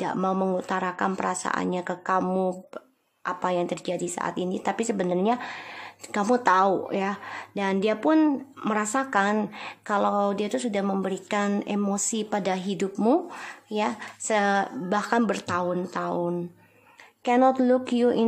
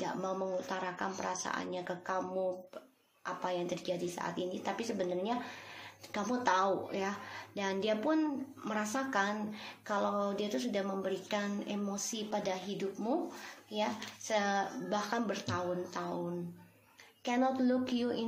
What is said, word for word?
tidak mau mengutarakan perasaannya ke kamu apa yang terjadi saat ini, tapi sebenarnya kamu tahu ya, dan dia pun merasakan kalau dia tuh sudah memberikan emosi pada hidupmu ya, bahkan bertahun-tahun. Cannot look you in